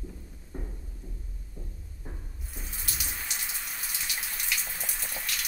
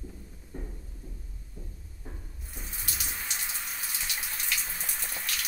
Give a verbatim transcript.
(no speech)